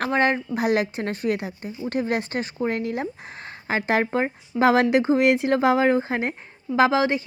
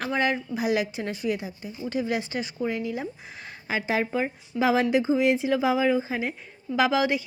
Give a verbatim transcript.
আমার আর ভাল লাগছে না শুয়ে থাকতে, উঠে ব্রাশ ট্রাশ করে নিলাম। আর তারপর বাবান তো ঘুমিয়েছিল বাবার ওখানে, বাবাও দেখে